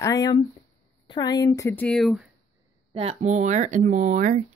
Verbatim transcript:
I am trying to do that more and more.